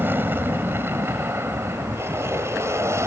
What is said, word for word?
(no speech)